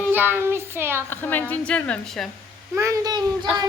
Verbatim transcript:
Dincəlmiş sayaq. Axı mən dincəlməmişəm. Mən dincəl.